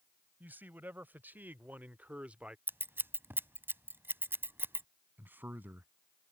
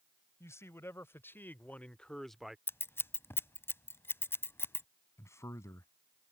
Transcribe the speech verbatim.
You see, whatever fatigue one incurs by and further,